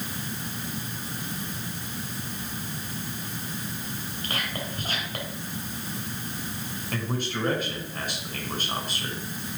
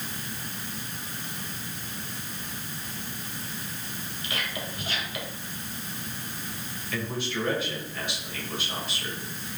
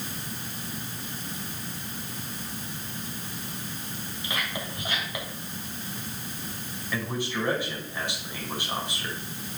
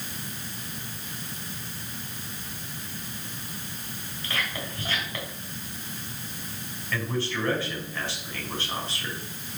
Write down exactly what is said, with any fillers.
"In which direction?" asked the English officer.